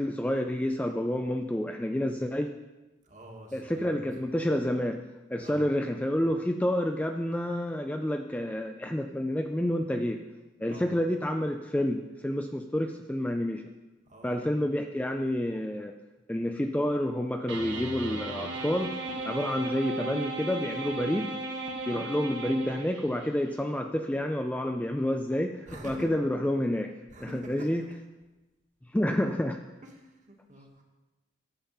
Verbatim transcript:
صغير يجي يسأل باباه ومامته احنا جينا ازاي. اه الفكرة اللي كانت السؤال منتشرة زمان، السؤال الرخم، فيقول له في طائر جابنا جاب لك آه، احنا اتمنيناك منه وانت جيت. اه الفكرة دي اتعملت فيلم فيلم اسمه ستوركس، فيلم انيميشن. اه فالفيلم بيحكي يعني آه، ان في طائر هم كانوا بيجيبوا الاطفال، عبارة عن زي تبني كده، بيعملوا بريد يروح لهم البريد ده هناك، وبعد كده يتصنع الطفل يعني، والله اعلم بيعملوها ازاي، وبعد كده بيروح لهم هناك. ماشي. اه